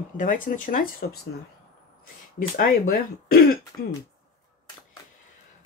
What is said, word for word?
Давайте начинать, собственно. Без А и Б.